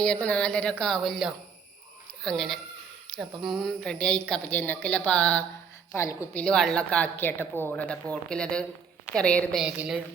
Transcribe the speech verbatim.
ചിലപ്പോൾ നാലര ഒക്കെ ആവുമല്ലോ അങ്ങനെ. അപ്പം റെഡി ആയിക്കാം. അപ്പം ജനക്കില്ല പാ പാൽക്കുപ്പിയിൽ വെള്ളമൊക്കെ ആക്കിയിട്ട് പോകണത്. അപ്പോൾ ഓൾക്കിലത് ചെറിയൊരു ബാഗിൽ